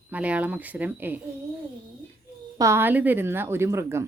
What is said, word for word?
മലയാളം അക്ഷരം എ. പാല് തരുന്ന ഒരു മൃഗം.